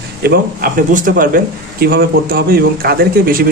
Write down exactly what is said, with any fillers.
এবং আপনি বুঝতে পারবেন কিভাবে পড়তে হবে এবং কাদেরকে বেশি